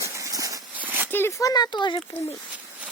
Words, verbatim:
Телефона тоже помыть.